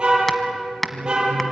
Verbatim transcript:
(no speech)